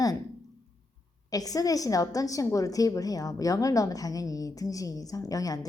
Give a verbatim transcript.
x 대신에 어떤 친구를 대입을 해요. 뭐 영을 넣으면 당연히 등식이 영이 안